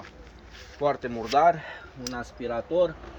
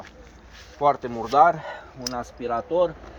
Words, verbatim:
foarte murdar, un aspirator.